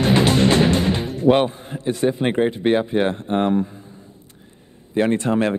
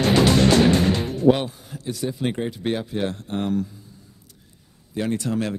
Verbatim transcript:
Well, it's definitely great to be up here. Um, the only time I ever